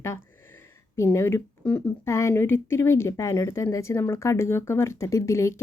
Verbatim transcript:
കേട്ടോ. പിന്നെ ഒരു പാൻ, ഒരു ഇത്തിരി വലിയ പാൻ എടുത്ത് എന്താ വെച്ചാൽ നമ്മൾ കടുകൊക്കെ വറുത്തിട്ട് ഇതിലേക്ക്